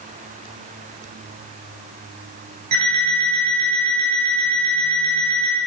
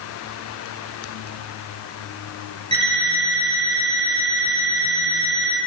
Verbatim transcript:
(no speech)